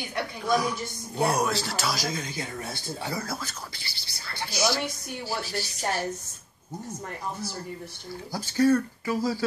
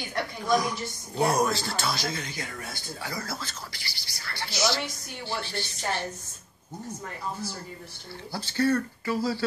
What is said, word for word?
Okay, let me just... Whoa, is Natasha going to get arrested? I don't know what's going on. Okay, let me see what this says. Does my officer do this to me? I'm scared. Don't let that...